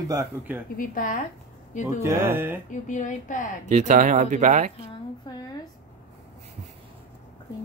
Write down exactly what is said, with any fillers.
Back, okay. You'll be back. You okay. do it. You'll be right back. Can you tell him I'll be back? Tongue first.